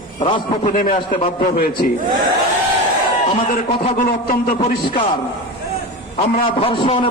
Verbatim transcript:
রাজপথে নেমে আসতে বাধ্য হয়েছি। আমাদের কথাগুলো অত্যন্ত পরিষ্কার। আমরা ধর্ষণ